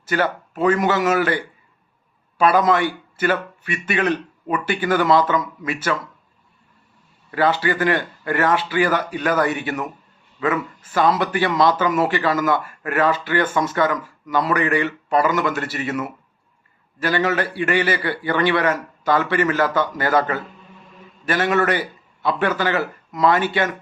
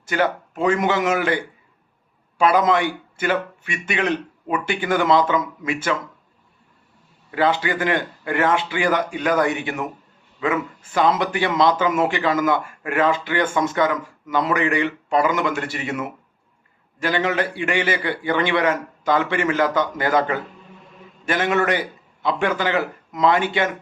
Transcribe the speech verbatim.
ചില പൊയ്മുഖങ്ങളുടെ പടമായി ചില ഭിത്തികളിൽ ഒട്ടിക്കുന്നത് മാത്രം മിച്ചം. രാഷ്ട്രീയത്തിന് രാഷ്ട്രീയത ഇല്ലാതായിരിക്കുന്നു. വെറും സാമ്പത്തികം മാത്രം നോക്കിക്കാണുന്ന രാഷ്ട്രീയ സംസ്കാരം നമ്മുടെ ഇടയിൽ പടർന്നു പന്തലിച്ചിരിക്കുന്നു. ജനങ്ങളുടെ ഇടയിലേക്ക് ഇറങ്ങി വരാൻ താല്പര്യമില്ലാത്ത നേതാക്കൾ, ജനങ്ങളുടെ അഭ്യർത്ഥനകൾ മാനിക്കാൻ